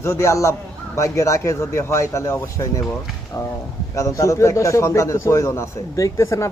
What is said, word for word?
যদি আল্লাহ ভাগ্যে রাখে, যদি হয় তাহলে অবশ্যই নেব, কারণ তারও তো একটা সন্তানের প্রয়োজন আছে। দেখতেছেন